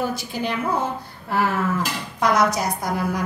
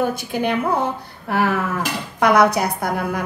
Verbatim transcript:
Chicken ఏమో పలావ్ చేస్తానన్నాను.